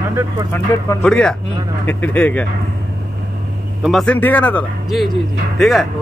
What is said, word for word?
Foot गया ठीक है। तो मशीन ठीक है ना दादा? जी जी जी ठीक है।